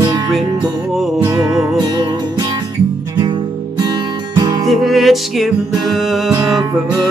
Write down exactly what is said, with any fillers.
and more. Let's give love a